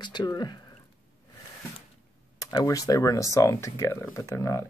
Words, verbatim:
next to her. I wish they were in a song together, but they're not.